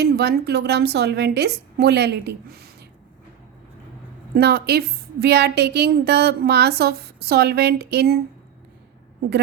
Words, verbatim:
in one kilogram solvent is molality. Now if we are taking the mass of solvent in